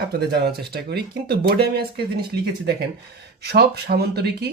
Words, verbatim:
আপনাদের জানার চেষ্টা করি। কিন্তু বোর্ডে আমি আজকে জিনিস লিখেছি, দেখেন সব সামান্তরিকই